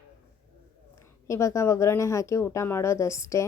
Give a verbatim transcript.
ಇವಾಗ ಒಗ್ಗರಣೆ ಹಾಕಿ ಊಟ ಮಾಡೋದಷ್ಟೇ.